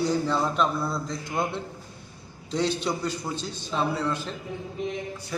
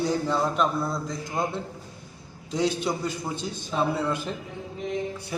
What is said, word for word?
এই মেলাটা আপনারা দেখতে পাবেন তেইশ চব্বিশ পঁচিশ সামনে মাসে।